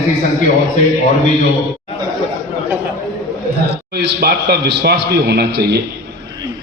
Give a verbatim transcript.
इसी संघ की ओर से और भी जो तो इस बात का विश्वास भी होना चाहिए